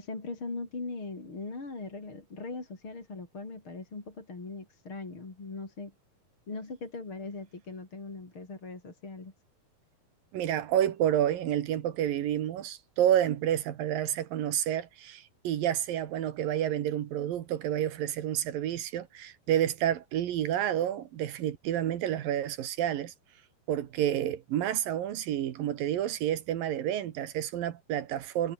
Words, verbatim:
esa empresa no tiene nada de rele- redes sociales, a lo cual me parece un poco también extraño. No sé, no sé qué te parece a ti que no tenga una empresa de redes sociales. Mira, hoy por hoy, en el tiempo que vivimos, toda empresa para darse a conocer y ya sea, bueno, que vaya a vender un producto, que vaya a ofrecer un servicio, debe estar ligado definitivamente a las redes sociales, porque más aún si, como te digo, si es tema de ventas, es una plataforma